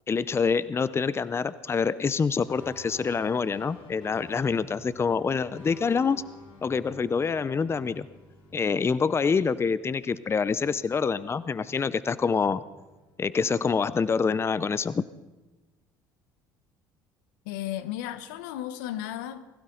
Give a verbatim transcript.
el hecho de no tener que andar, a ver, es un soporte accesorio a la memoria, ¿no? Eh, la, las minutas, es como, bueno, ¿de qué hablamos? Ok, perfecto, voy a la minuta, miro. Eh, y un poco ahí lo que tiene que prevalecer es el orden, ¿no? Me imagino que estás como, eh, que sos como bastante ordenada con eso. Eh, mira, yo no uso nada,